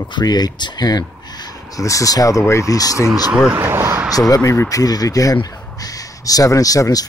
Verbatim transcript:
create ten. So this is how the way these things work. So let me repeat it again. Seven and seven is